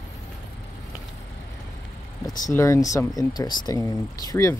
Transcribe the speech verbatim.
Let's learn some interesting trivia.